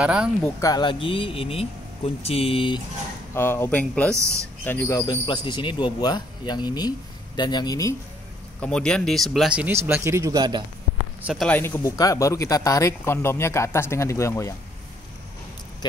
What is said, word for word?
Sekarang buka lagi ini kunci uh, obeng plus, dan juga obeng plus di sini dua buah, yang ini dan yang ini. Kemudian di sebelah sini, sebelah kiri juga ada. Setelah ini kebuka, baru kita tarik kondomnya ke atas dengan digoyang-goyang.